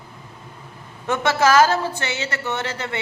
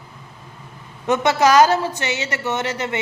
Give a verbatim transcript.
ఉపకారము చేయద గోరెద